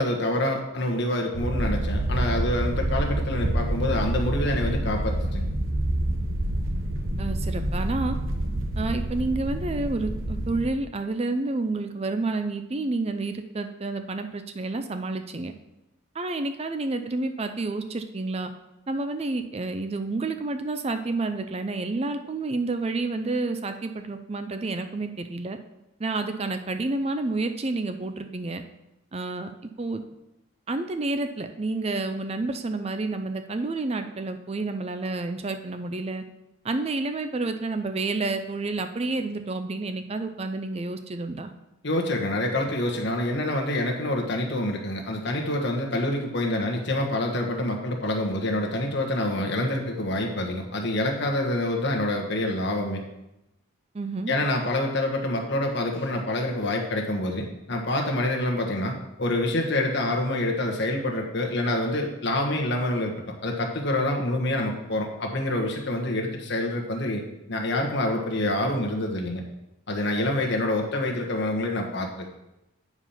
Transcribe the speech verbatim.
அது தவறான முடிவா இருக்குமோன்னு நெனச்சேன். ஆனா அது அந்த காலகட்டத்தில எனக்கு பார்க்கும்போது, அந்த முடிவு தான் என்னை வந்து காப்பாத்துச்சுங்க. அ சிறப்பு. ஆனா, அ இப்ப நீங்க வந்து ஒரு தொழில், அதுலேருந்து உங்களுக்கு வருமானம் ஈட்டி, நீங்க அந்த இருக்கத்த, அந்த பண பிரச்சனையெல்லாம் சமாளிச்சீங்க. ஆனா, என்னைக்காவது நீங்க திரும்பி பார்த்து யோசிச்சிருக்கீங்களா? நம்ம வந்து இ அ இது உங்களுக்கு மட்டும் தான் சாத்தியமா இருந்திருக்கலாம். ஏன்னா, எல்லாருக்கும் இந்த வழி வந்து சாத்தியப்பட்டிருக்குமான்றது எனக்குமே தெரியல. ஏன்னா, அதுக்கான கடினமான முயற்சிய நீங்க போட்டிருப்பீங்க. ஆ இப்போ அந்த நேரத்தில நீங்க உங்க நண்பர் சொன்ன மாரி, நம்ம இந்த கல்லூரி நாட்கள்ல போய் நம்மளால என்ஜாய் பண்ண முடியல. அந்த இளமை பருவத்தில நம்ம வேலை, தொழில் அப்படியே இருந்துட்டோம் அப்படின்னு என்னைக்காவது உட்கார்ந்து நீங்க யோசிச்சது உண்டா? யோசிச்சிருக்கேன். நெறைய காலத்துல யோசிச்சிருக்கேன். ஆனா என்னன்னா வந்து எனக்குன்னு ஒரு தனித்துவம் இருக்குங்க. அந்த தனித்துவத்த வந்து கல்லூரிக்கு போயிருந்தேன்னா, நிச்சயமா பல தரப்பட்ட மக்கள்ட்ட பழகும்போது, என்னோட தனித்துவத்த நான் இழந்திருக்கறதுக்கு வாய்ப்பு அதிகம். அது இழக்காதது தான் என்னோட பெரிய லாபமே. ம்ஹ்ம். ஏன்னா, நான் பல தரப்பட்ட மக்களோட இப்ப அதுக்கப்புறம் நான் பழகுறதுக்கு வாய்ப்பு கிடைக்கும்போது, நான் பார்த்த மனிதர்கள்லாம் பார்த்தீங்கன்னா, ஒரு விஷயத்த எடுத்து ஆர்வமா எடுத்து அத செயல்படுறதுக்கு, இல்லன்னா அது வந்து லாபமே இல்லாம இருக்கட்டும். அத கத்துக்கிறது தான் முழுமையா நமக்கு போறோம். அப்படிங்கிற ஒரு விஷயத்த வந்து எடுத்துட்டு செயல்றதுக்கு வந்து நான் யாருக்கும் அவ்வளோ பெரிய ஆர்வம் இருந்தது இல்லைங்க. அது நான் இளம் வயது என்னோட ஒத்த வயது இருக்கிறவங்களையும் நான் பார்த்தேன்.